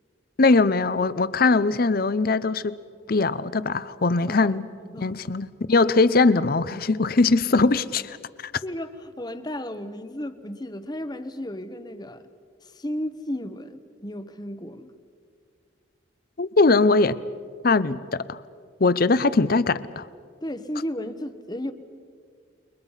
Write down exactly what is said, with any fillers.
那个没有，我我看的无限流应该都是 B L 的吧，我没看言情的。你有推荐的吗？我可以去，我可以去搜一下。那个完蛋了，我名字不记得。他要不然就是有一个那个星际文，你有看过吗？那文我也看的，我觉得还挺带感的。对，星际文就呃也